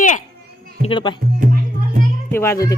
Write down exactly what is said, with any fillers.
इकडं पाय ते वाजवते